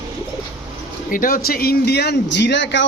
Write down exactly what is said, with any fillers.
এটা হচ্ছে ইন্ডিয়ান জিরা কাউ